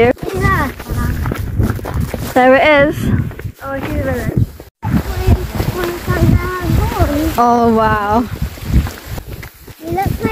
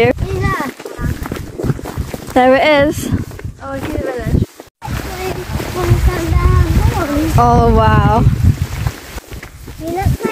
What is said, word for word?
There it is. Oh, it's the village. Oh wow.